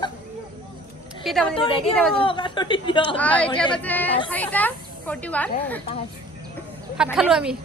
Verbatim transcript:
Kita beli deh, kita beli. Ah, dia baca hari ta forty one. Hat khalu ami.